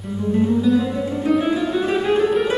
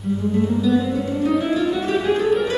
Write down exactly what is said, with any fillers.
(no speech)